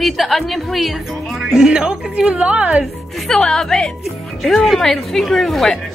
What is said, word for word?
Eat the onion, please. No, because you lost. Just a little bit. Ew, my finger is wet.